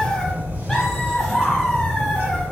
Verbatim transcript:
(no speech)